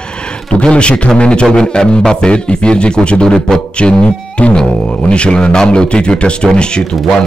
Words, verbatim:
তুখেলের শিক্ষা মেনে চলবেন এমবাপ্পের। ইপিএসজি কোচে দৌড়ে পচেনিনো অনুশীলনে নামলেও তৃতীয় টেস্টে অনিশ্চিত ওয়ান